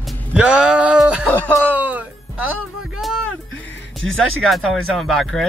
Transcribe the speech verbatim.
Yo! Oh my god! She said she gotta tell me something about Chris.